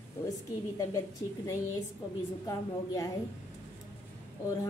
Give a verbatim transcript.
तो इसकी भी तबीयत ठीक नहीं है, इसको भी ज़ुकाम हो गया है। और